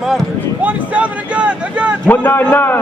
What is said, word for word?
twenty-seven again, again. one ninety-nine.